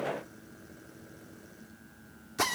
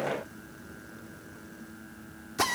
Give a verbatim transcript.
(no speech)